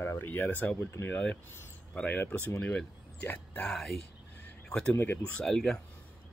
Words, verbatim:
para brillar esas oportunidades para ir al próximo nivel, ya está ahí. Es cuestión de que tú salgas